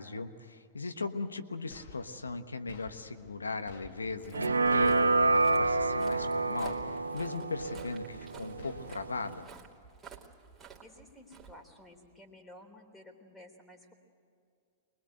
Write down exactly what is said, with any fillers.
viu? Existe algum tipo de situação em que é melhor segurar a leveza do roteiro para que passe a ser mais formal, mesmo percebendo que ficou um pouco travado? Existem situações em que é melhor manter a conversa mais